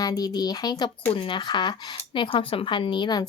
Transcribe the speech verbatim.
งานดีๆให้กับคุณนะคะในความสัมพันธ์นี้หลัง